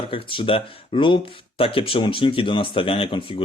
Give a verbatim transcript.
trzy D lub takie przełączniki do nastawiania konfiguracji.